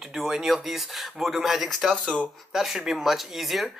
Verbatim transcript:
to do any of these voodoo magic stuff, so that should be much easier.